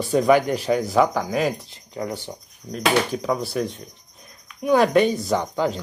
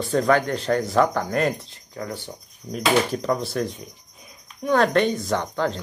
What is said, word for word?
Você vai deixar exatamente, gente, olha só, deixa eu medir aqui para vocês verem. Não é bem exato, tá, gente?